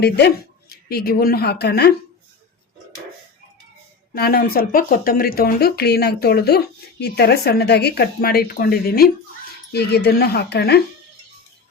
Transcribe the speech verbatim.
ಇದ್ದೆ. ಈಗ ಇವನ್ನು ಹಾಕೋಣ. ನಾನು ಒಂದು ಸ್ವಲ್ಪ ಕೊತ್ತಂಬರಿ ತೊಗೊಂಡು ಕ್ಲೀನಾಗಿ ತೊಳೆದು ಈ ಥರ ಸಣ್ಣದಾಗಿ ಕಟ್ ಮಾಡಿ ಇಟ್ಕೊಂಡಿದ್ದೀನಿ. ಈಗ ಇದನ್ನು ಹಾಕೋಣ.